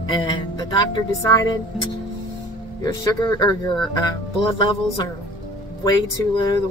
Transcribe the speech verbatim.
and the doctor decided your sugar or your uh, blood levels are way too low. The